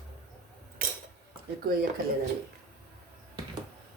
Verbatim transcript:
ఎక్కువ వేయక్కర్లేదండి.